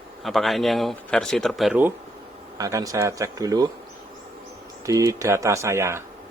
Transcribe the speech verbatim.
apakah ini yang versi terbaru. Akan saya cek dulu di data saya.